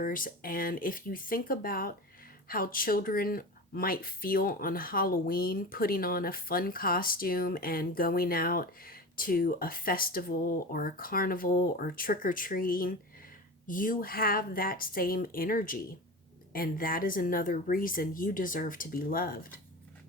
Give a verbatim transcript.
And if you think about how children might feel on Halloween, putting on a fun costume and going out to a festival or a carnival or trick-or-treating, you have that same energy. And that is another reason you deserve to be loved.